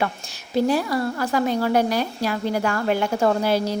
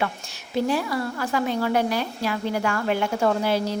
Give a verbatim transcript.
കേട്ടോ. പിന്നെ ആ സമയം കൊണ്ട് തന്നെ ഞാൻ പിന്നെ ഇതാ വെള്ളമൊക്കെ തുറന്നു കഴിഞ്ഞ്